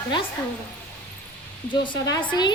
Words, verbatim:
ग्रस्त होगा। जो सदा से